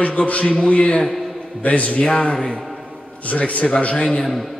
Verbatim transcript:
Ktoś go przyjmuje bez wiary, z lekceważeniem,